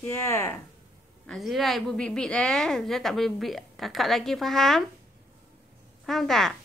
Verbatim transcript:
Ya. Yeah. Azira, ibu bit-bit eh. Azira tak boleh bit kakak lagi, faham? Faham tak?